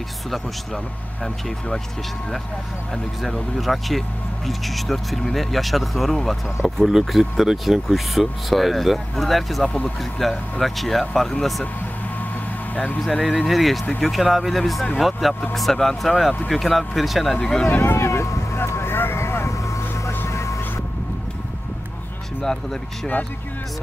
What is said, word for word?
Suda koşturalım. Hem keyifli vakit geçirdiler hem de güzel oldu. Bir Rocky bir iki üç dört filmini yaşadık, doğru mu Batuhan? Apollo Creed'le Rocky'nin kuşusu sahilde. Evet. Burada herkes Apollo Creed'le Rocky ya, farkındasın. Yani güzel, eğlenceli geçti. Gökhan abiyle biz vot yaptık, kısa bir antrenman yaptık. Gökhan abi perişan halde gördüğünüz gibi. Şimdi arkada bir kişi var.